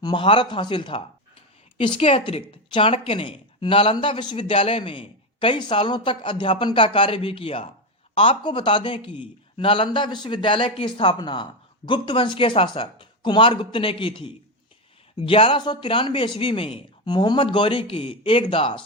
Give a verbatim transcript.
महारत हासिल था। इसके अतिरिक्त चाणक्य ने नालंदा विश्वविद्यालय में कई सालों तक अध्यापन का कार्य भी किया। आपको बता दें कि नालंदा विश्वविद्यालय की स्थापना गुप्त वंश के शासक कुमार गुप्त ने की थी। ग्यारह सौ तिरानवे ईस्वी में मोहम्मद गौरी के एक दास